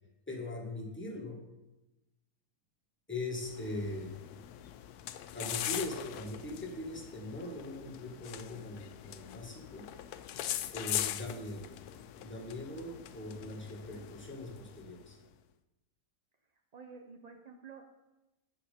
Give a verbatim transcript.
pero admitirlo es eh, admitir, esto, admitir que tienes temor de no cumplir con algo tan básico, eh, da miedo, da miedo por las repercusiones posteriores. Oye, y por ejemplo,